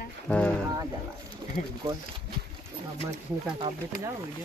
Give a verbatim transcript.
Nah, jalan. Amat ini kan tablet jauh dia.